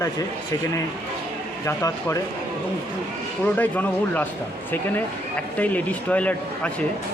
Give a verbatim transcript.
আছে সেখানে যাতায়াত করে এবং পুরোটাই জনবহুল রাস্তা। সেখানে একটাই লেডিস টয়লেট আছে।